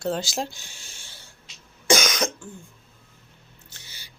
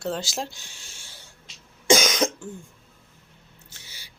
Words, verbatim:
arkadaşlar.